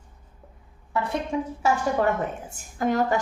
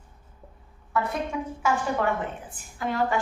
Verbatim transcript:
Perfect কাজটা করা হয়ে গেছে। আমি আমার